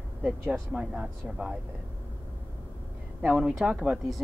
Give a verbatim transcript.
that just might not survive it. Now, when we talk about these